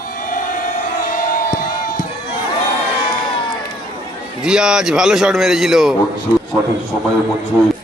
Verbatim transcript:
রিয়াজ ভালো শট মেরেছিল সঠিক সময়ে